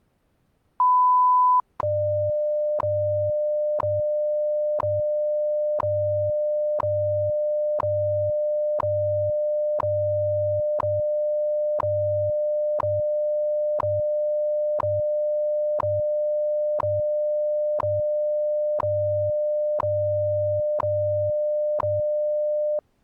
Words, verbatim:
(no speech)